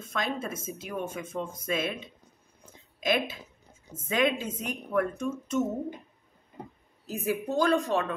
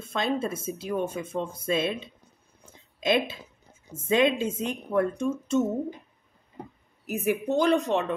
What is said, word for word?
find the residue of f of z at z is equal to two is a pole of order